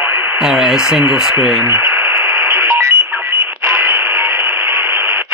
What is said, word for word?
Error, single screen.